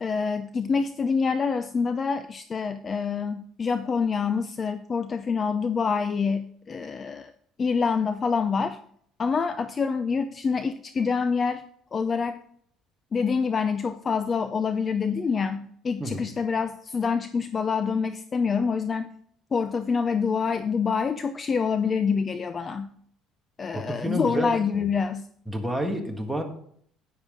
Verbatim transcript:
Ee, gitmek istediğim yerler arasında da işte e, Japonya, Mısır, Portofino, Dubai, e, İrlanda falan var. Ama atıyorum yurt dışına ilk çıkacağım yer olarak dediğin gibi hani çok fazla olabilir dedin ya. Hı İlk hı. çıkışta biraz sudan çıkmış balığa dönmek istemiyorum. O yüzden Portofino ve Dubai, Dubai çok şey olabilir gibi geliyor bana. Ee, Portofino Zorlar güzel. gibi biraz. Dubai, Dubai